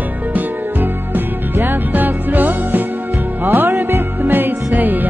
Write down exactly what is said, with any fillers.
Hjärtats röst har bett mig säga